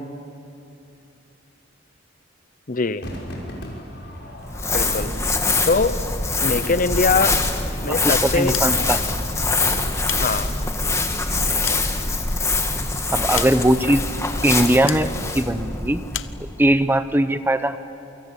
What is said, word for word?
जी, बिल्कुल। तो make in India में लगते हैं हाँ। अब अगर वो चीज़ इंडिया में की बनेगी तो एक बात तो ये फ़ायदा